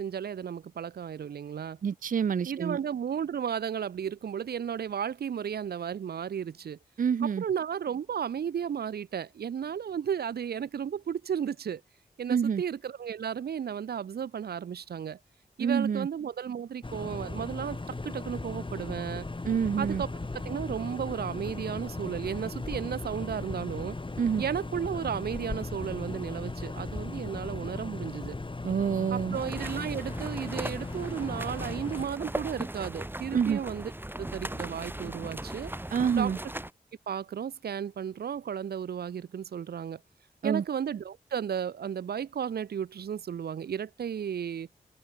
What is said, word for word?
செஞ்சாலே அது நமக்கு பழக்கம் ஆயிரும் இல்லைங்களா? நிச்சயமா, இது நிச்சயமா. வந்து மூன்று மாதங்கள் அப்படி இருக்கும் பொழுது, என்னுடைய வாழ்க்கை முறையே அந்த மாரி மாறிருச்சு. ம்ஹ்ம். அப்புறம் நான் ரொம்ப அமைதியா மாறிட்டேன். என்னால வந்து அது எனக்கு ரொம்ப புடிச்சிருந்துச்சு. என்ன ம்ஹ்ம். சுத்தி இருக்கிறவங்க எல்லாருமே என்ன வந்து அப்சர்வ் பண்ண ஆரம்பிச்சுட்டாங்க. இவளுக்கு ம்ஹ்ம். வந்து முதல் மாதிரி கோவம் வ முதல்லாம் டக்கு டக்குன்னு கோவப்படுவேன். ம்ஹ்ம். அதுக்கப்புறம் பார்த்தீங்கன்னா, ரொம்ப ஒரு அமைதியான சூழல். என்ன சுத்தி என்ன சவுண்டா இருந்தாலும், ம்ஹ்ம். எனக்குள்ள ஒரு அமைதியான சூழல் வந்து நிலவுச்சு. அது வந்து என்னால உணர முடிஞ்சது. ஓ! அப்புறம் இதெல்லாம் எடுத்து இது எடுத்து ஒரு நாலு, ஐந்து மாதம் கூட இருக்காது. ம்ஹ்ம். திருப்பியும் வந்து கருத்தரிக்கிற வாய்ப்பு உருவாச்சு. ஆஹா. டாக்டர் போய் பார்க்குறோம், ஸ்கேன் பண்றோம். குழந்தை உருவாகியிருக்குன்னு சொல்றாங்க. ஓ! எனக்கு வந்து டவுட் அந்த அந்த பைகார்னேட் யூட்ரஸ்ன்னு சொல்லுவாங்க. இரட்டை